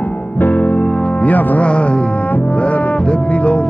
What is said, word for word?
mi avrai verde Milone.